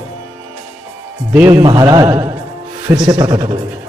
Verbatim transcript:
देव महाराज फिर से प्रकट हुए।